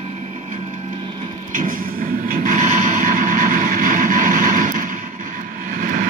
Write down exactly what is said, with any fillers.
(no speech)